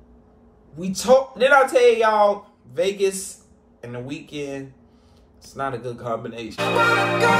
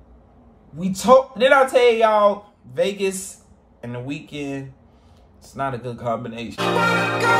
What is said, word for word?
We told, did I tell y'all Vegas and the weekend? It's not a good combination.